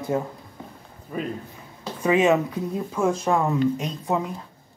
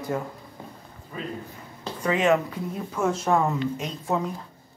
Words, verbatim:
Two. Three. Three, um, can you push, um, eight for me?